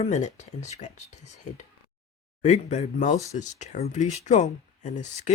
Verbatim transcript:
a minute and scratched his head. "Big Bad Mouse is terribly strong and escaped